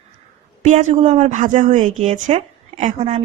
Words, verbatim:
পেঁয়াজগুলো আমার ভাজা হয়ে গিয়েছে, এখন আমি